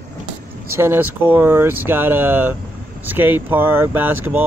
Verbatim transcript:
tennis courts, got a skate park, basketball